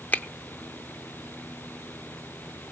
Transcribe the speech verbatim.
(no speech)